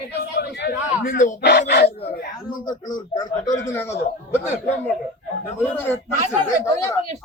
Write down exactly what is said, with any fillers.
ನಿಮ್ಮಿಂದ ಒಬ್ಬರೇ ನಿಮ್ಮಂತ ಕೆಲವರು ಕೆಟ್ಟವರಿಗೂ ಆಗೋದು ಬನ್ನಿ ಫೋನ್ ಮಾಡ್ರಿ